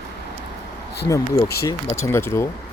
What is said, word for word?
후면부 역시 마찬가지로